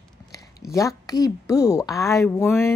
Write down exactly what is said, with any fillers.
Yucky boo, I won.